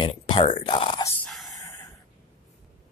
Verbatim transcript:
Paradise.